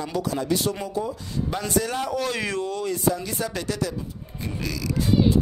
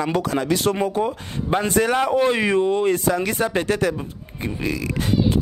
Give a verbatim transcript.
mboka na biso moko banzela oyo esangisa peut-être